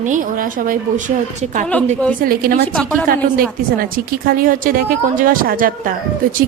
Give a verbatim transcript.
নেই, ওরা সবাই বসে হচ্ছে কার্টুন দেখতেছে। লেকিন আমার চিকি কার্টুন দেখতেছে না, চিকি খালি হচ্ছে দেখে কোন জায়গায় সাজারটা। তো